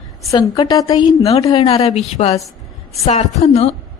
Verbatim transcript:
संकटातही न ढळणारा विश्वास, सार्थ न